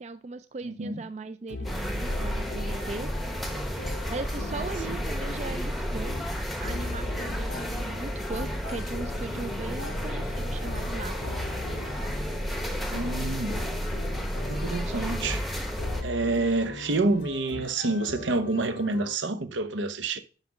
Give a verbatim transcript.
Tem algumas coisinhas a mais neles também, pra ver. Mas assim, só o anime também já é muito bom. A animação é muito boa, porque é de um estúdio bem conhecido, chamado É, filme, assim, você tem alguma recomendação para eu poder assistir?